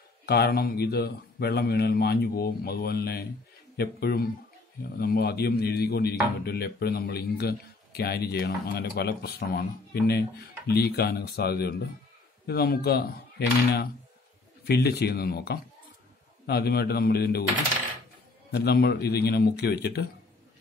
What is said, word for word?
കാരണം ഇത് വെള്ളം വീണാൽ മാഞ്ഞു പോകും. അതുപോലെ തന്നെ എപ്പോഴും നമ്മൾ അധികം എഴുതിക്കൊണ്ടിരിക്കാൻ പറ്റില്ല, എപ്പോഴും നമ്മൾ ഇങ്ക് ക്യാരി ചെയ്യണം. അങ്ങനെ പല പ്രശ്നമാണ്. പിന്നെ ലീക്കാനൊക്കെ സാധ്യതയുണ്ട്. ഇത് നമുക്ക് എങ്ങനെ ഫില്ല് ചെയ്യുന്നത് നോക്കാം. ആദ്യമായിട്ട് നമ്മൾ ഇതിൻ്റെ ഊരി എന്നിട്ട് നമ്മൾ ഇതിങ്ങനെ മുക്കി വെച്ചിട്ട്